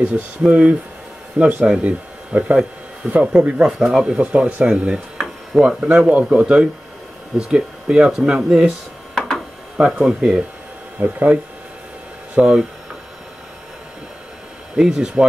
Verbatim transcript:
It's a smooth, no sanding, okay? In fact, I'll probably rough that up if I started sanding it. Right, but now what I've got to do is get be able to mount this back on here, okay? So, easiest way